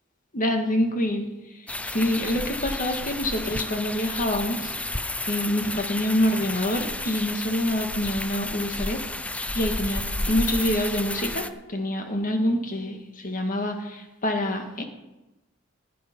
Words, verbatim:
Dancing Queen. Sí, lo que pasaba es que nosotros cuando viajábamos, eh, mi papá tenía un ordenador y en ese ordenador tenía una U S B y ahí tenía muchos videos de música. Tenía un álbum que se llamaba para, eh,